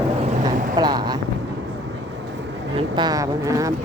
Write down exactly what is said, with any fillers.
อาหารปลาอาหารปลาบนน้ำ